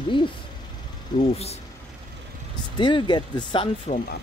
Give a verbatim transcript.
These roofs still get the sun from up.